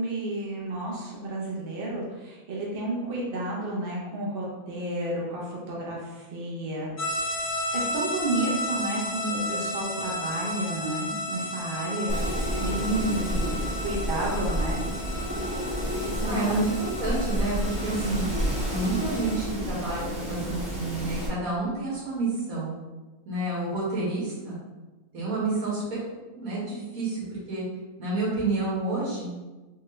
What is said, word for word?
filme nosso brasileiro, ele tem um cuidado, né, com o roteiro, com a fotografia. É tão bonito, né, como o pessoal trabalha, né, nessa área, tem cuidado, né. Ah, é muito importante, né, porque assim, muita gente que trabalha fazendo um filme, né, cada um tem a sua missão, né, o roteirista tem uma missão super, né, difícil, porque, na minha opinião, hoje